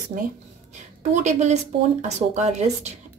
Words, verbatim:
इसमें to table spoon Ashoka wrist